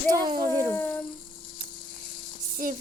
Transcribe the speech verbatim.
Tom.